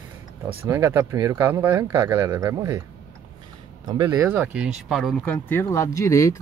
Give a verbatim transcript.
Então se não engatar primeiro o carro não vai arrancar, galera, vai morrer. Então beleza, ó, aqui a gente parou no canteiro, lado direito